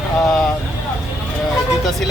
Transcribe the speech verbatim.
দিতেছিলেন।